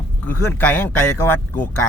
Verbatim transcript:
คือขึ้นไก่แห้งไก่ก็วัดกูกา